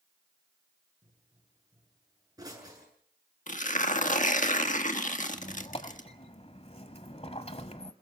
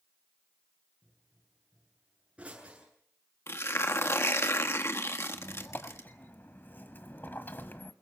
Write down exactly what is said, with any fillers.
(no speech)